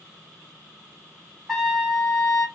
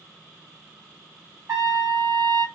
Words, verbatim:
(no speech)